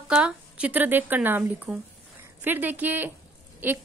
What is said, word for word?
का चित्र देखकर नाम लिखूं। फिर देखिए एक